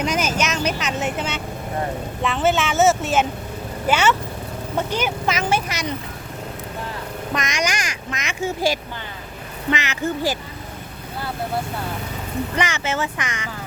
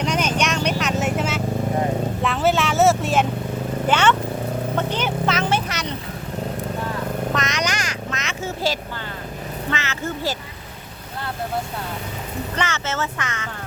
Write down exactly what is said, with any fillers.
นั่นแหละย่างไม่ทันเลยใช่ไหมหลังเวลาเลิกเรียนเดี๋ยวเมื่อกี้ฟังไม่ทันหมาล่าหมาคือเผ็ดหมาหมาคือเผ็ดล่าแปลว่าสาล่าแปลว่าสา